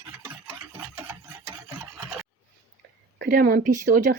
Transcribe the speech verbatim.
Kremam pişti. Ocak